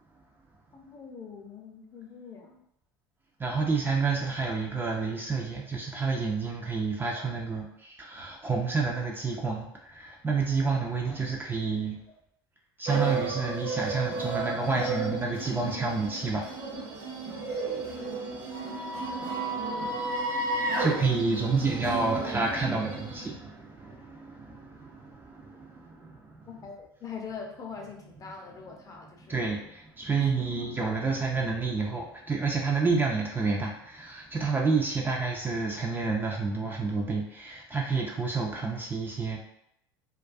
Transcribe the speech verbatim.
然后第三个是它有一个雷射眼，就是它的眼睛可以发出那个红色的那个激光，那个激光的威力就是可以相当于是你想象中的那个外星人的那个激光枪武器吧，就可以溶解掉他看到的东西。那还真的破坏性挺大的，如果他就是。对，所以你有了这三个能力以后，对，而且他的力量也特别大，就他的力气大概是成年人的很多很多倍，他可以徒手扛起一些